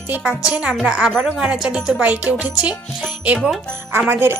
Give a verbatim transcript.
দেখতেই পাচ্ছেন আমরা আবারও ভাড়া চালিত বাইকে উঠেছি এবং আমাদের